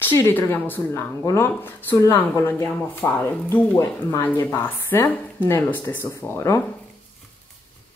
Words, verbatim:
ci ritroviamo sull'angolo. Sull'angolo andiamo a fare due maglie basse nello stesso foro,